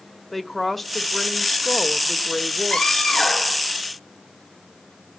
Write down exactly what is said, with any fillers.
They crossed the grinning skull of the gray wolf.